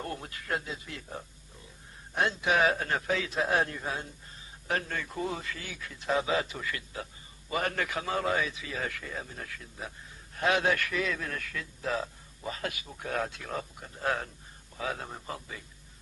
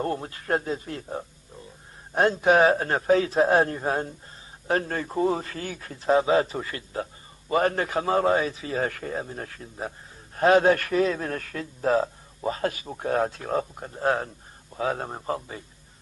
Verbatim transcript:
هو متشدد فيها. أنت نفيت آنفا أنه يكون في كتابات شدة، وأنك ما رأيت فيها شيء من الشدة. هذا شيء من الشدة، وحسبك اعترافك الآن، وهذا من فضلك.